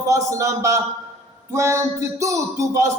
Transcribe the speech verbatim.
verse number twenty-two to verse